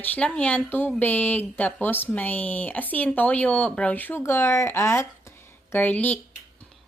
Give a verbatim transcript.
lang yan, tubig, tapos may asin, toyo, brown sugar, at garlic.